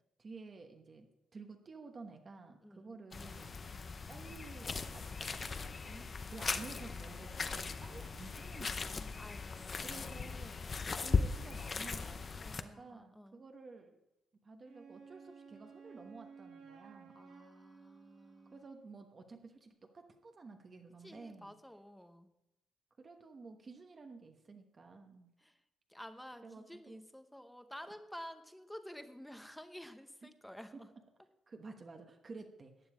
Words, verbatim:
뒤에 이제 들고 뛰어오던 애가 음. 그거를 빨리 그 안에서 내가 어. 그거를 받으려고 어쩔 수 없이 걔가 선을 넘어왔다는 거야. 아. 그래서 뭐 어차피 솔직히 똑같은 거잖아. 그게 그건데. 그치, 맞아. 그래도 뭐 기준이라는 게 있으니까. 아마 기준이 있어서 어, 다른 반 친구들이 분명 항의했을 거야. 그 맞아 맞아 그랬대.